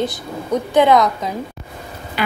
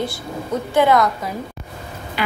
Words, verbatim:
Uttrakhand